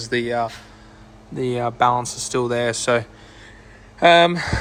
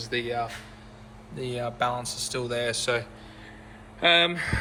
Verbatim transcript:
the uh, the uh, balance is still there. So um,